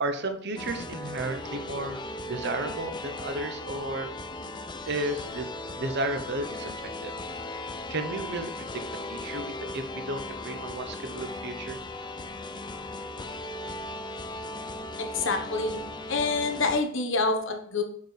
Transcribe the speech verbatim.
Are some futures inherently more desirable than others, or is the desirability subjective? Can we really predict the future we- if we don't agree on what's good for the future? Exactly. And the idea of a good